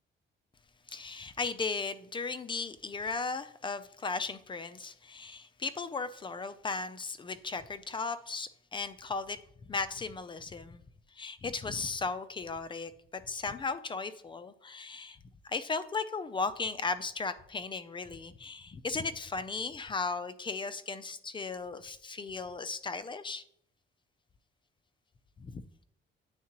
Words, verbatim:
I did. During the era of clashing prints, people wore floral pants with checkered tops and called it maximalism. It was so chaotic, but somehow joyful. I felt like a walking abstract painting, really. Isn't it funny how chaos can still feel stylish?